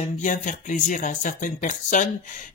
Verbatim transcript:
J'aime bien faire plaisir à certaines personnes